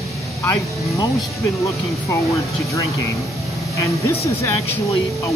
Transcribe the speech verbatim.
I've most been looking forward to drinking, and this is actually a